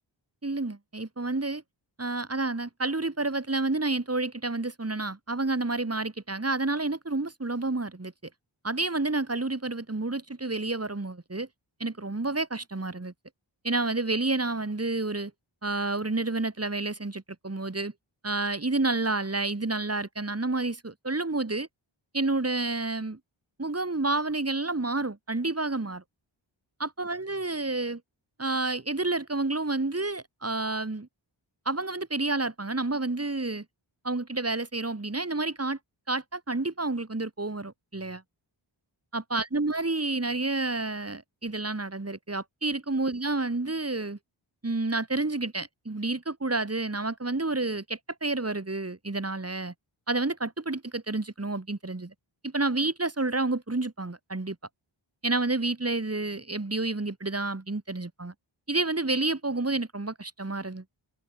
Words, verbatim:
இல்லங்க. இப்ப வந்து அ அதான் நான் கல்லூரி பருவத்தில வந்து நான் என் தோழிகிட்ட வந்து சொன்னனா, அவங்க அந்த மாரி மாறிக்கிட்டாங்க. அதனால எனக்கு ரொம்ப சுலபமா இருந்துச்சு. அதே வந்து நான் கல்லூரி பருவத்த முடிச்சுட்டு வெளிய வரும்போது, எனக்கு ரொம்பவே கஷ்டமா இருந்துச்சு. ஏன்னா வந்து வெளிய நான் வந்து ஒரு அ ஒரு நிறுவனத்தில வேலை செஞ்சுட்டுருக்கும்போது, அ இது நல்லா இல்ல, இது நல்லா இருக்கு. அந்த மாரி சொ சொல்லும்போது, என்னோட முகம், பாவனைகள்லாம் மாறும். கண்டிப்பாக மாறும். அப்ப வந்து அ எதிர்ல இருக்கவங்களும் வந்து அ அவங்க வந்து பெரிய ஆளா இருப்பாங்க. நம்ம வந்து அவங்க கிட்ட வேலை செய்றோம் அப்டின்னா, இந்த மாரி காட் காட்னா கண்டிப்பா அவங்களுக்கு வந்து ஒரு கோவம் வரும் இல்லையா? அப்ப அந்த மாரி நெறைய இதெல்லாம் நடந்திருக்கு. அப்டி இருக்கும்போது தான் வந்து ம் நான் தெரிஞ்சுக்கிட்டேன். இப்டி இருக்கக்கூடாது. நமக்கு வந்து ஒரு கெட்ட பெயர் வருது இதனால. அத வந்து கட்டுப்படுத்திக்க தெரிஞ்சுக்கணும் அப்டின்னு தெரிஞ்சது. இப்ப நான் வீட்ல சொல்றேன் அவங்க புரிஞ்சுப்பாங்க கண்டிப்பா. ஏன்னா வந்து வீட்ல இது எப்டியோ இவங்க இப்டிதான் அப்டின்னு தெரிஞ்சுப்பாங்க. இதே வந்து வெளிய போகும்போது எனக்கு ரொம்ப கஷ்டமா இருந்தது.